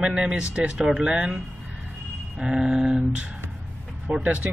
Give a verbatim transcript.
My name is test dot lan, and for testing